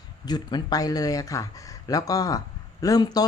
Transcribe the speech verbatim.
หยุดมันไปเลยอะค่ะแล้วก็เริ่มต้น